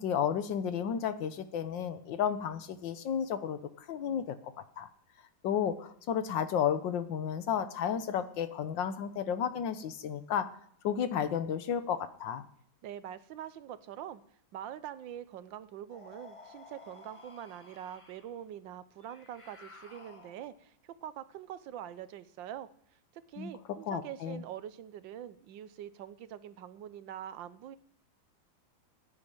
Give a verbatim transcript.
특히 어르신들이 혼자 계실 때는 이런 방식이 심리적으로도 큰 힘이 될 것 같아. 또 서로 자주 얼굴을 보면서 자연스럽게 건강 상태를 확인할 수 있으니까 조기 발견도 쉬울 것 같아. 네, 말씀하신 것처럼 마을 단위의 건강 돌봄은 신체 건강뿐만 아니라 외로움이나 불안감까지 줄이는데 효과가 큰 것으로 알려져 있어요. 음, 특히 그럴 것 혼자 같아. 계신 어르신들은 이웃의 정기적인 방문이나 안부